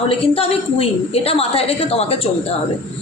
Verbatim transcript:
তাহলে কিন্তু আমি কুইন, এটা মাথায় রেখে তোমাকে চলতে হবে।